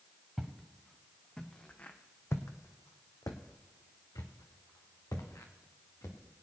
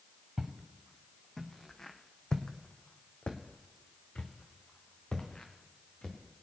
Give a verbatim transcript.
(no speech)